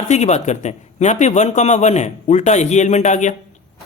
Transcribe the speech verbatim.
Are three की बात करते हैं, यहाँ पे वन कॉमा वन है, उल्टा यही एलिमेंट आ गया।